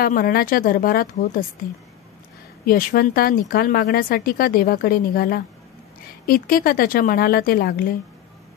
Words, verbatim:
मरणाच्या दरबारात होत असते. यशवंता निकाल मागण्यासाठी का देवाकडे निघाला? इतके का त्याच्या मनाला ते लागले?